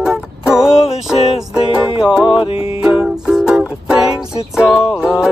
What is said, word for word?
Foolish is the audience that thinks it's all